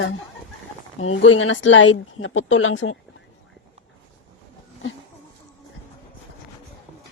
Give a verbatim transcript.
Unggoy nga na slide, naputol ang sung